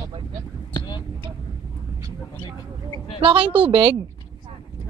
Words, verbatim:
Wala kayong tubig?